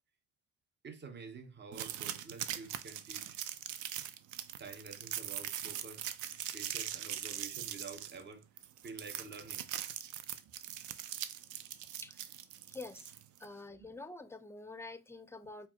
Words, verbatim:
It's amazing how a countless cues can teach tiny lessons about focus, patience, and observation without ever feel like a learning. Yes, uh, you know, the more I think about